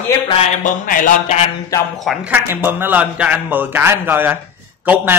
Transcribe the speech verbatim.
Ghép ra em bưng cái này lên cho anh, trong khoảnh khắc em bưng nó lên cho anh mười cái anh coi coi. Cục này